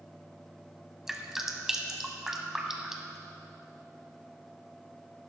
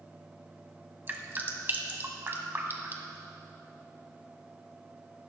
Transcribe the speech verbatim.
(no speech)